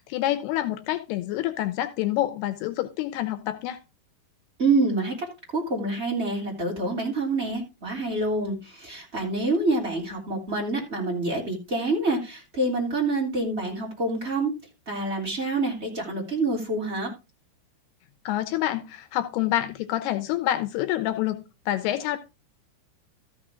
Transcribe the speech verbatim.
Thì đây cũng là một cách để giữ được cảm giác tiến bộ và giữ vững tinh thần học tập nha. Ừm, mình thấy cách cuối cùng là hay nè, là tự thưởng bản thân nè, quá hay luôn. Và nếu nha bạn học một mình á, mà mình dễ bị chán nè, thì mình có nên tìm bạn học cùng không? Và làm sao nè để chọn được cái người phù hợp? Có chứ bạn, học cùng bạn thì có thể giúp bạn giữ được động lực và dễ trao